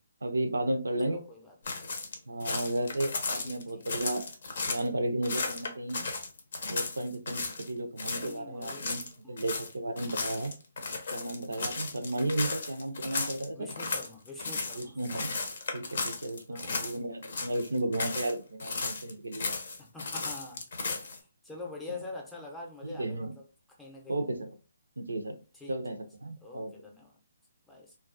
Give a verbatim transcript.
अभी बादम कर लेंगे, कोई बात नहीं। हाँ वैसे आपने बहुत बढ़िया जानकारी दी मुझे कहीं ना कहीं इलेक्ट्रॉनिक जो कहानी के बारे में लेखक के बारे में बताया है। क्या नाम बताया शर्मा जी, क्या नाम बताया? विष्णु शर्मा। विष्णु शर्मा ठीक है ठीक है। उसका विष्णु भगवान यार चलो बढ़िया सर, अच्छा लगा आज, मजे आ गए मतलब कहीं ना कहीं। ओके सर, जी सर ठीक है सर, ओके धन्यवाद, बाय।